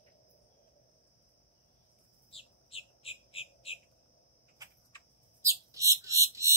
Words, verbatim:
(no speech)